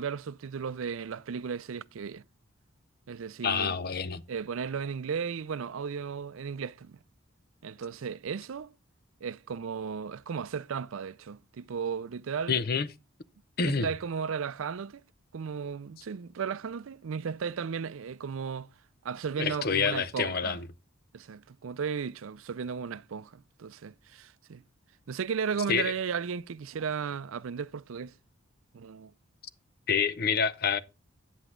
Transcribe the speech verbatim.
ver los subtítulos de las películas y series que veía. Es decir, Ah, bueno. eh, ponerlo en inglés y bueno, audio en inglés también. Entonces, eso es como, es como hacer trampa, de hecho. Tipo, literal, Ujú. estás como relajándote, como, sí, relajándote, mientras estás también eh, como absorbiendo como una Estudiando, esponja. estimulando. Exacto, como te he dicho, absorbiendo como una esponja. Entonces, sí. No sé qué le Sí, recomendaría a alguien que quisiera aprender portugués. Mm. sí, mira,